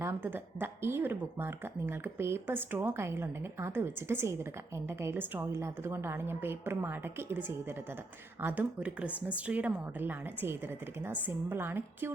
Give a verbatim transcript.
രണ്ടാമത്തത് ദ ഈ ഒരു ബുക്ക് മാർക്ക് നിങ്ങൾക്ക് പേപ്പർ സ്ട്രോ കയ്യിലുണ്ടെങ്കിൽ അത് വെച്ചിട്ട് ചെയ്തെടുക്കാം. എൻ്റെ കയ്യിൽ സ്ട്രോ ഇല്ലാത്തത് കൊണ്ടാണ് ഞാൻ പേപ്പർ മടക്കി ഇത് ചെയ്തെടുത്തത്. അതും ഒരു ക്രിസ്മസ് ട്രീയുടെ മോഡലിലാണ് ചെയ്തെടുത്തിരിക്കുന്നത്. സിമ്പിളാണ്, ക്യൂട്ട്